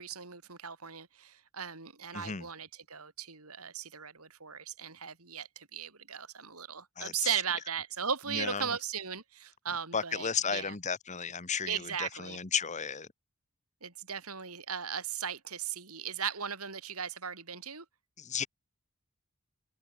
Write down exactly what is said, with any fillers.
recently moved from California, um, and I Mhm. wanted to go to, uh, see the redwood forest and have yet to be able to go, so I'm a little upset That's yeah. about that, so hopefully it'll come No. up soon, um, Bucket but list yeah. item, definitely. I'm sure you would definitely Exactly. enjoy it. It's definitely a a sight to see. Is that one of them that you guys have already been to? Ye